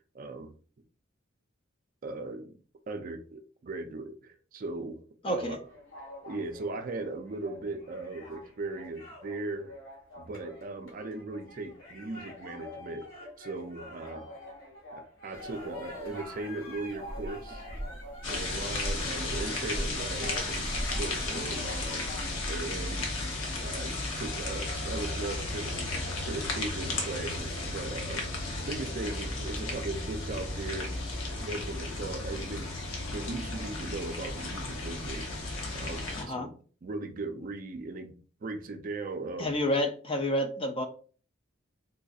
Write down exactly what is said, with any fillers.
um, uh, undergraduate. So okay, uh, yeah. So I had a little bit of experience there, but um, I didn't really take music management. So uh, I took an entertainment lawyer course. And, uh, entertainment lawyer course. And, uh, I was more to the season classes, but uh, biggest thing is just other books out there, mental and everything. So you need to know about the music business. Um, uh-huh. Really good read, and it breaks it down. Um, have you read? Have you read the book